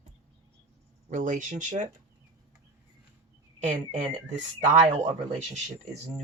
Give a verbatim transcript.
relationship. And, and the style of relationship is new.